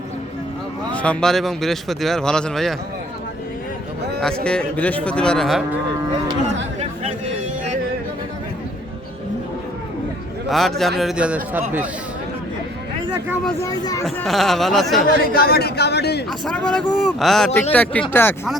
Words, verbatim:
সোমবার এবং বৃহস্পতিবার। ভালো আছেন ভাইয়া? আজকে বৃহস্পতিবারের হাট। আট জানুয়ারি দুই হাজার ছাব্বিশ। ভালো আছেন? হ্যাঁ ঠিকঠাক ঠিকঠাক।